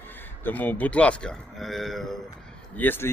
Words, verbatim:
Тому, будь ласка, якщо